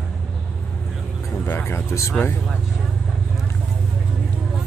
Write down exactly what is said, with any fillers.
Come back out this way.